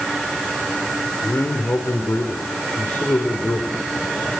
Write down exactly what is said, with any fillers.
Mm, open breathing. Considerable breathing.